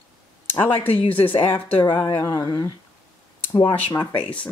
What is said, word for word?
I like to use this after I um, wash my face.